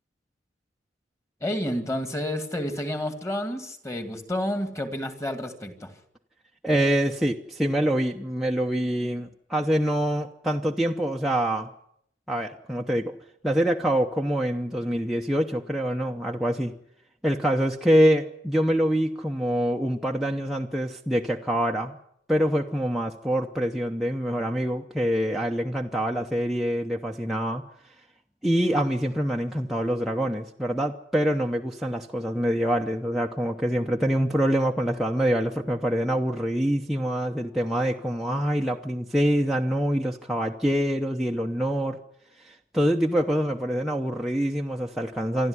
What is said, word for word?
Hey, entonces, ¿te viste Game of Thrones? ¿Te gustó? ¿Qué opinaste al respecto? Eh, sí, sí me lo vi, me lo vi hace no tanto tiempo, o sea, a ver, ¿cómo te digo? La serie acabó como en dos mil dieciocho, creo, ¿no? Algo así. El caso es que yo me lo vi como un par de años antes de que acabara, pero fue como más por presión de mi mejor amigo, que a él le encantaba la serie, le fascinaba. Y a mí siempre me han encantado los dragones, ¿verdad? Pero no me gustan las cosas medievales. O sea, como que siempre he tenido un problema con las cosas medievales porque me parecen aburridísimas. El tema de como, ay, la princesa, no, y los caballeros y el honor. Todo ese tipo de cosas me parecen aburridísimos hasta el cansancio.